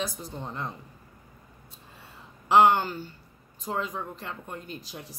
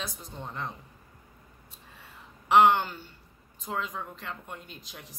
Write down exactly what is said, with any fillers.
That's what's going on. Um, Taurus, Virgo, Capricorn, you need to check yourself.